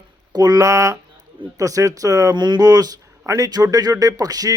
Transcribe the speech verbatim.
कोल्हा तसेच मुंगूस आणि छोटे छोटे पक्षी